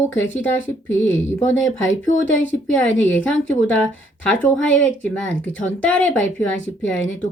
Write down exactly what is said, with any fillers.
계시다시피 이번에 발표된 씨피아이는 예상치보다 다소 하회했지만 그 전달에 발표한 씨피아이는 또